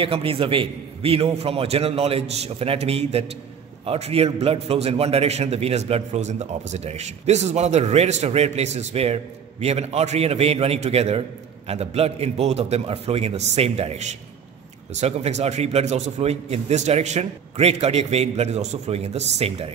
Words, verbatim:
accompanies a vein. We know from our general knowledge of anatomy that arterial blood flows in one direction, the venous blood flows in the opposite direction. This is one of the rarest of rare places where we have an artery and a vein running together and the blood in both of them are flowing in the same direction. The circumflex artery blood is also flowing in this direction. Great cardiac vein blood is also flowing in the same direction.